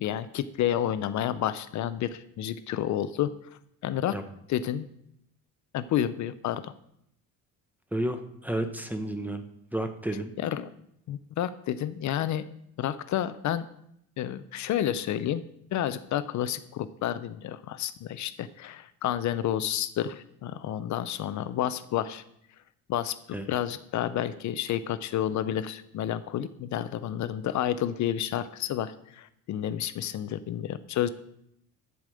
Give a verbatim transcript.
yani kitleye oynamaya başlayan bir müzik türü oldu. Yani rock Ya, dedin. E, buyur buyur pardon. yo yo, evet seni dinliyorum. Rock dedim. Ya r- rock dedin. Yani rock'ta ben e, şöyle söyleyeyim. Birazcık daha klasik gruplar dinliyorum aslında işte. Guns N' Roses'tır. e, Ondan sonra Wasp var. Wasp Evet. birazcık daha belki şey kaçıyor olabilir. Melankolik mi derdi onların da. Idol diye bir şarkısı var. Dinlemiş misindir bilmiyorum. Söz